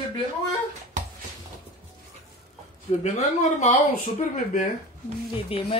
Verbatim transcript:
Bebê não é. Bebê não é normal, um super bebê. Bebê, mas